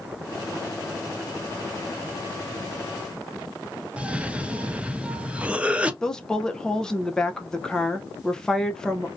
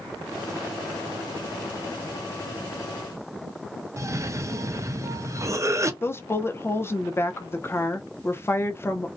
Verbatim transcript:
Those bullet holes in the back of the car were fired from